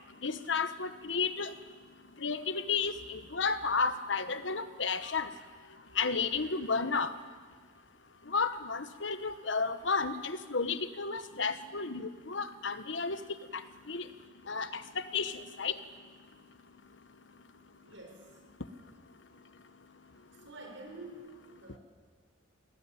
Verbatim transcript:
This transferred creative creativity is into a task rather than a passion and leading to burnout. What once felt uh, fun and slowly become a stressful due to a unrealistic exper- uh, expectations, right? Yes. So again, the